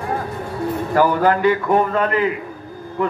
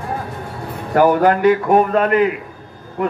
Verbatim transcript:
चौदांडी खूप झाली.